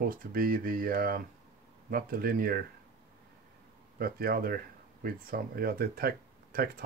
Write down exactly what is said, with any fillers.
supposed to be the um, not the linear but the other with some yeah the tech tactile